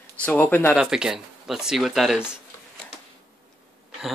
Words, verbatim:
So open that up again. Let's see what that is.